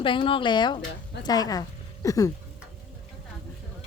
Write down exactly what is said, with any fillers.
ไปข้างนอกแล้วใช่ค่ะ